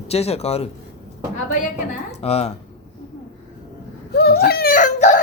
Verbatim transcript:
ఇచ్చేసా car